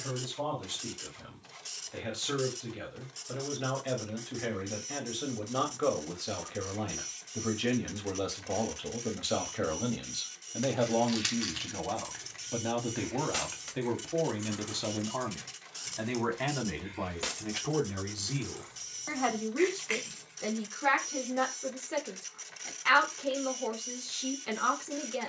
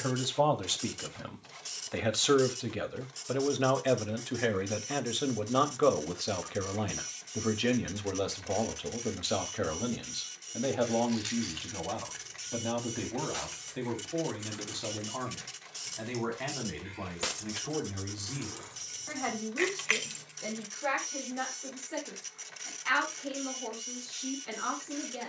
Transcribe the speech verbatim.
heard his father speak of him. They had served together, but it was now evident to Harry that Anderson would not go with South Carolina. The Virginians were less volatile than the South Carolinians, and they had long refused to go out. But now that they were out, they were pouring into the Southern army, and they were animated by an extraordinary zeal. Hadn't reached it, then he cracked his nut for the second, and out came the horses, sheep, and oxen again.